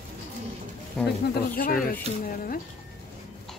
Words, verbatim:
Ой, надо разговаривать с ним, наверное, да?